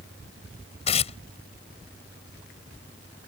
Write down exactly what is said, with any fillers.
(no speech)